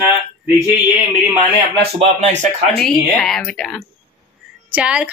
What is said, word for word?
देखिए ये मेरी माँ ने अपना सुबह अपना हिस्सा खा चुकी है। नहीं खाया बेटा, चार